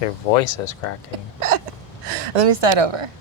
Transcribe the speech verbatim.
Your voice is cracking. Let me start over.